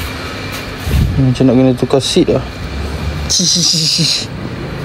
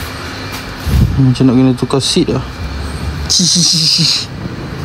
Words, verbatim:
Macam nak kena tukar seat lah.